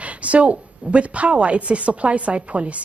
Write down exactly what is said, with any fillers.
So with power, it's a supply-side policy.